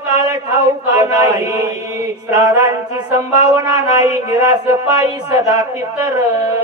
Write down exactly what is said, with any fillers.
काळ ठाऊका नाही, प्राणांची संभावना नाही, निराश पायी सदा पितर